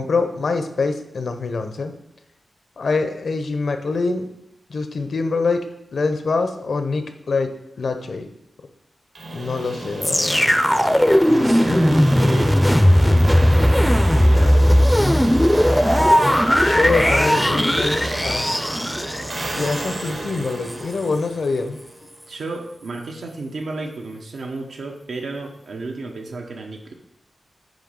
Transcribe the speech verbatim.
Compró MySpace en dos mil once. A J. McLean, Justin Timberlake, Lance Bass o Nick Lachey. No lo sé. Mira, vos no sabías. Yo marqué Justin Timberlake porque me suena mucho, pero al último pensaba que era Nick